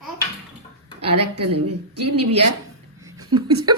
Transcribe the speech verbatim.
আর একটা নেবে কি নিবি আর বুঝে